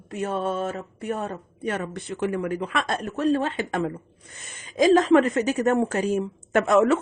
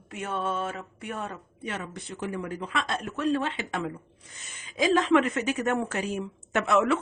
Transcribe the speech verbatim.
يا رب يا رب يا رب اشفي كل مريض وحقق لكل واحد امله. ايه الاحمر اللي في ايديك ده ام كريم؟ طب اقول لكم